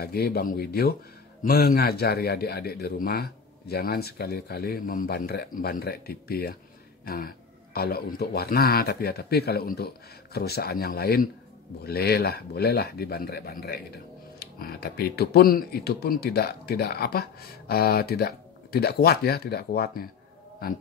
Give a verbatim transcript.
Lagi Bang Widyo mengajari adik-adik di rumah, jangan sekali-kali membandrek-bandrek T V ya. Nah, kalau untuk warna tapi ya, tapi kalau untuk kerusakan yang lain bolehlah, bolehlah dibandrek-bandrek gitu. Nah, tapi itu pun itu pun tidak tidak apa uh, tidak tidak kuat ya, tidak kuatnya.